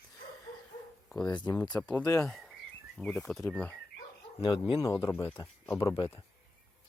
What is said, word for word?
Коли знімуться плоди, буде потрібно неодмінно обробити. обробити.